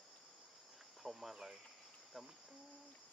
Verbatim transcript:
thom mà lại tấm